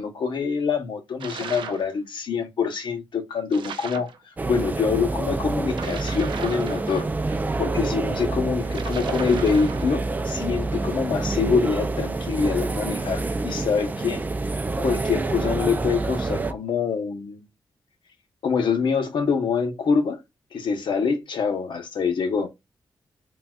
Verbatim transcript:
Uno coge la moto, no se enamora al cien por ciento cuando uno como, bueno, yo hablo como de comunicación con el motor, porque si uno se comunica como con el vehículo, siente como más seguridad, tranquilidad de manejar y sabe que cualquier cosa no le puede causar como un, como esos miedos cuando uno va en curva, que se sale, chao, hasta ahí llegó.